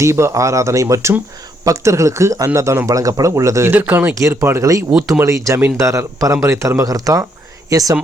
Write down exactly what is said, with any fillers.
தீப ஆராதனை மற்றும் பக்தர்களுக்கு அன்னதானம் வழங்கப்பட உள்ளது. இதற்கான ஏற்பாடுகளை ஊத்துமலை ஜமீன்தாரர் பரம்பரை தர்மகர்த்தா எஸ் எம்